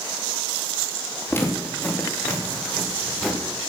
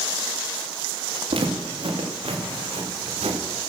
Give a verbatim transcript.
(no speech)